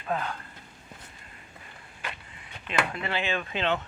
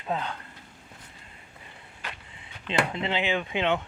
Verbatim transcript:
Wow. You know, and then I have, you know,